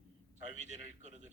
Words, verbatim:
다윗을 끌어들여